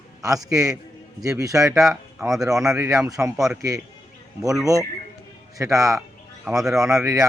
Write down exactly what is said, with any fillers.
আজকে যে বিষয়টা আমাদের অনারিয়াম সম্পর্কে বলবো সেটা আমাদের অনারিয়াম